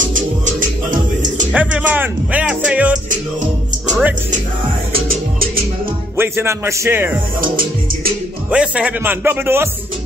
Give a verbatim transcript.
Heavy man, when I say it, Rich, waiting on my share. Where you say heavy man? Double dose?